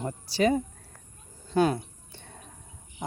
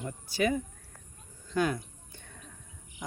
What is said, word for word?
হচ্ছে। হ্যাঁ,